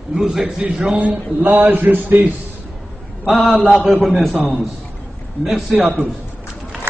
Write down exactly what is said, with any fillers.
Nous exigeons la justice, pas la reconnaissance. Merci à tous.